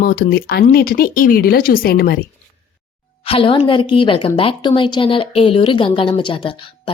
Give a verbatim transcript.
అవుతుంది అన్నిటినీ ఈ వీడియోలో చూసేయండి మరి. హలో అందరికీ, welcome back to my channel Eluru Ganganamma జాతర.